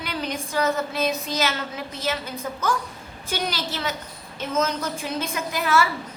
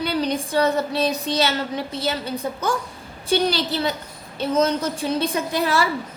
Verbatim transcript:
अपने मिनिस्टर्स, अपने सीएम, अपने पीएम, इन सबको चुनने की, वो इनको चुन भी सकते हैं और